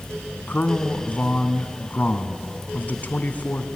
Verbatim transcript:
Colonel von Braun of the twenty-fourth